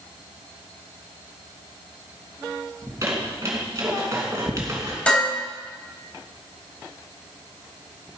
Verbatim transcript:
(no speech)